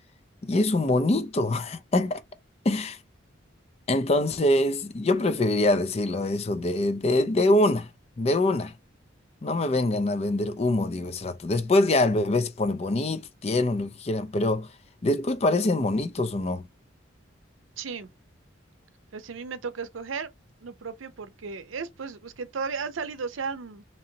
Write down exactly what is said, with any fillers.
y es un monito. Entonces, yo preferiría decirlo eso de, de, de una, de una. No me vengan a vender humo, digo ese rato. Después ya el bebé se pone bonito, tiene lo que quieran, pero después parecen monitos o no. Sí, pero si a mí me toca escoger lo propio porque es pues, pues que todavía han salido, se han